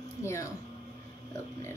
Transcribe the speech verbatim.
you know, open it